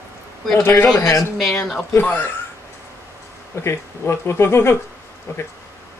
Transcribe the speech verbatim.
We're oh, tearing this hand. man apart. Okay, look, look, look, look, look. Okay.